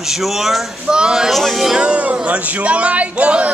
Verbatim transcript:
Bonjour. Bonjour. Bonjour. Bonjour.